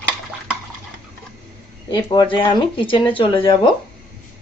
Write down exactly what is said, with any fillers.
এই পর্যায়ে আমি কিচেনে চলে যাব।